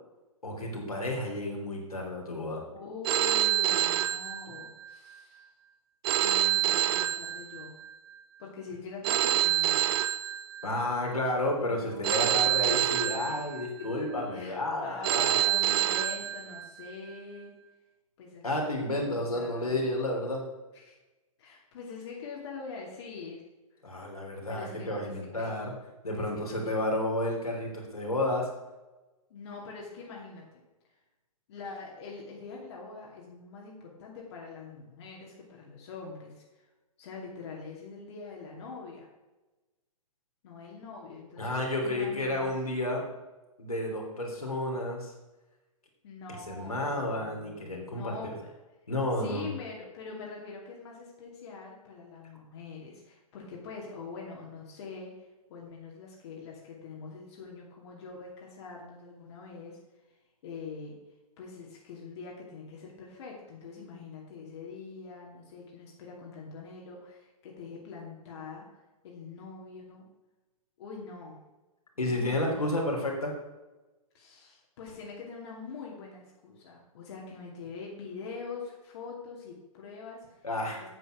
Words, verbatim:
o que tu pareja llegue muy tarde a tu boda. Uy, no. No tengo que llegar tarde yo. Porque si él llega tarde, no. Ah, claro, pero si usted llega tarde a decir, ay, discúlpame, ah. Ah, me invento, no sé. Pues así. Ah, te inventas, o sea, no le dirías la verdad. Pues es que qué verdad le voy a decir. Ah, la Pero verdad, es que que te vas a es que inventar. De pronto se te varó el carrito este de bodas. no, pero es que imagínate. La, el, el día de la boda es más importante para las mujeres que para los hombres. O sea, literal, ese es el día de la novia, no el novio. Ah, Entonces, yo creí que era un imagínate. día de dos personas que se No, amaban y querían compartir. no. No, Sí, no. pero, pero me refiero que es más especial para las mujeres, porque pues, o bueno, o no sé, o al menos las que, las que tenemos el sueño como yo de casarnos alguna vez, eh, pues es que es un día que tiene que ser perfecto. Entonces imagínate ese día, no sé, que uno espera con tanto anhelo, que te deje plantada el novio, ¿no? Uy, no, Y si tiene la excusa perfecta. pues tiene que tener una muy buena excusa, o sea, que me lleve videos, fotos y pruebas. Ah.